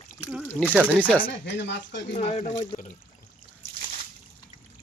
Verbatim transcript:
নিচে আছে নিচে আছে